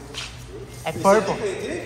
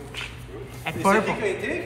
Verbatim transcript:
Like purple.